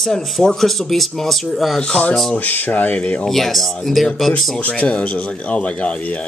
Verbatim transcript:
Sent four Crystal Beast monster uh, cards. So shiny! Oh yes, my god! And they're the both crystals secret. Too. It's just like, oh my god, yeah.